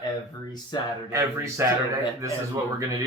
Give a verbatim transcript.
every Saturday. Every Saturday. This is what we're going to do.